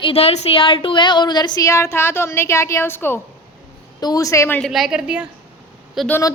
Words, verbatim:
इधर C R to है और उधर सी आर था, तो हमने क्या किया, उसको टू से मल्टीप्लाई कर दिया, तो दोनों